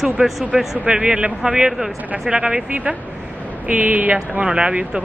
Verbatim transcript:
súper, súper, súper bien. Le hemos abierto, que sacase la cabecita y ya está. Bueno, le he abierto